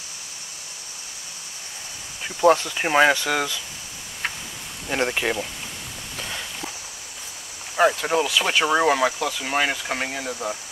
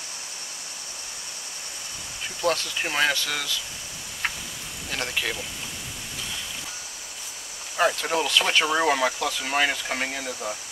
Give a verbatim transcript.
Two pluses, two minuses into the cable. Alright, so I did a little switcheroo on my plus and minus coming into the